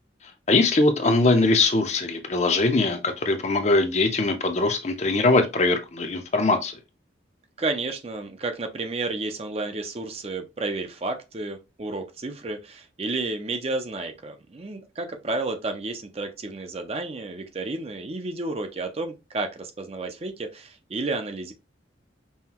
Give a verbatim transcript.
А есть ли вот онлайн-ресурсы или приложения, которые помогают детям и подросткам тренировать проверку на- информации? Конечно, как, например, есть онлайн-ресурсы «Проверь факты», «Урок цифры» или «Медиазнайка». М, Как правило, там есть интерактивные задания, викторины и видеоуроки о том, как распознавать фейки или анализи-